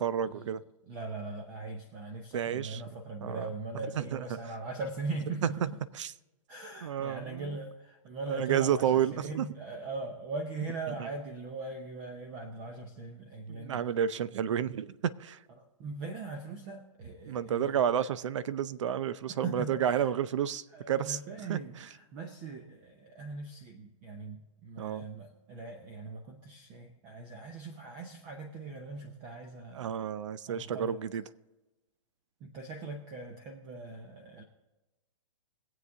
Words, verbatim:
اتفرج وكده. لا لا لا لا، اعيش بقى، نفسي اقعد هنا تعيش. فتره كبيره قوي، اه ما بقتش اجي مثلا على عشر سنين. يعني اجي اه لما كده اجازة على عشر طويلة. سنين اه واجي هنا عادي، اللي هو اجي بقى ايه بعد العشر سنين اجي، لان نعمل قرشين حلوين. بعيدا عن الفلوس، لا ما انت هترجع بعد عشر سنين اكيد لازم تبقى عامل الفلوس، امال هترجع هنا من غير فلوس؟ ده انا كارثة. فاهم، بس انا نفسي يعني ما, اه ما لا- يعني ما كنتش ايه، عايز عايز اشوف عايز اشوف حاجات تانية غير اللي انا شفتها، عايز اه عايز تعيش تجارب انطلق. جديدة. انت شكلك تحب